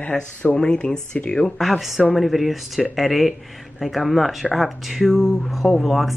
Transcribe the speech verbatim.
It has so many things to do. I have so many videos to edit. Like, I'm not sure. I have two whole vlogs